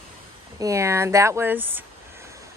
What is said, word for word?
And that was